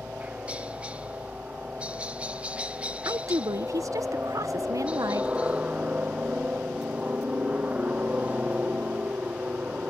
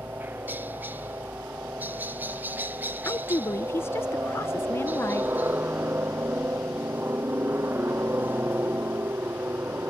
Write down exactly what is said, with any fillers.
I do believe he's just the fastest man alive.